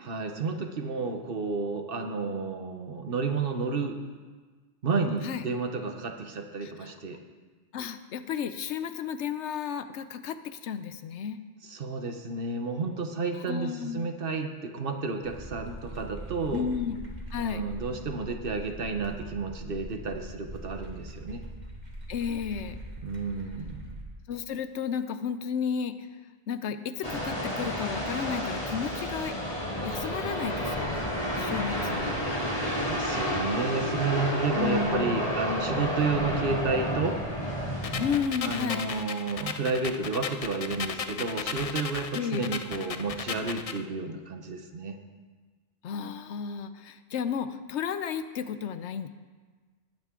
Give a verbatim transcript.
はい、その時も、こう、あの、乗り物乗る前にはい。電話とかかかってきちゃったりとかして。あ、やっぱり週末も電話がかかってきちゃうんですね。そうですね、もうほんと最は短で進めあ。たいって困ってるお客さんとかだと、うん、はい。うん、どうしても出てあげたいなって気持ちで出たりすることあるんですよね。ええ。うーん。そうするとなんかほんとに、なんかいつかかってくるか分からないから気持ちが休まらないですよね、週末。ですよね。それでもやっぱり、あの、仕事用の携帯とうん、はい。あの、プライベートで分けてはいるんですけど、仕事用はやっぱ常にええ。こう持ち歩いているような感じですね。ああ、じゃあもう取らないってことはないん